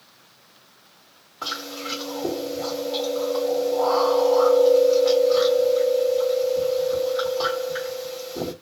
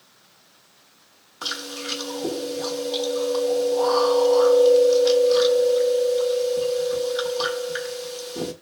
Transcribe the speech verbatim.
(no speech)